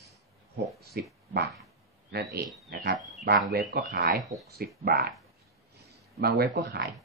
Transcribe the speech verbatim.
หกสิบบาทนั่นเองนะครับบางเว็บก็ขายหกสิบบาทบางเว็บก็ขาย